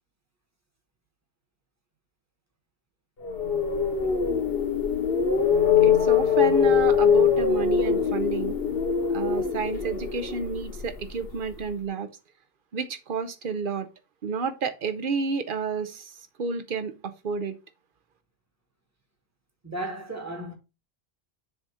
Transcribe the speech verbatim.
It's often uh, about the money and funding. Uh, science education needs uh, equipment and labs, which cost a lot. Not every uh, school can afford it. That's the